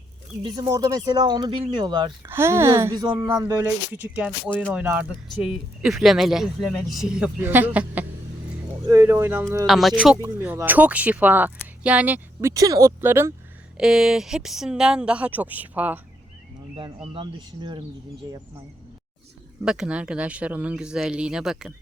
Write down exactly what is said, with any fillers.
bizim orada mesela onu bilmiyorlar. He. Biliyoruz, biz ondan böyle küçükken oyun oynardık. Şey, üflemeli. Üflemeli şey yapıyorduk. Öyle oynanıyordu. Ama çok bilmiyorlar. Çok şifa. Yani bütün otların e, hepsinden daha çok şifa. Ben ondan düşünüyorum gidince yapmayı. Bakın arkadaşlar, onun güzelliğine bakın.